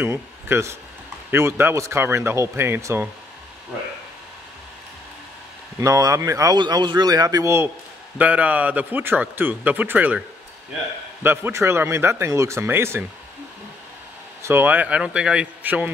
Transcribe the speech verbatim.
new because it was that was covering the whole paint. So right. No, I mean I was I was really happy. Well, that uh, the food truck too, the food trailer. Yeah. That food trailer. I mean that thing looks amazing. So I I don't think I shown